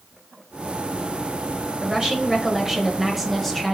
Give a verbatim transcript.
A rushing recollection of Maxineff's tragedy